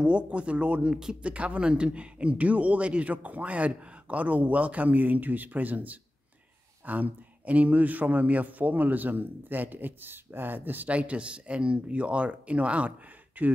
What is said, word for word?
walk with the Lord and keep the covenant and, and do all that is required, God will welcome you into his presence. Um, and he moves from a mere formalism that it's uh, the status and you are in or out,